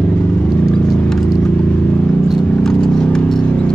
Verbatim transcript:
(no speech)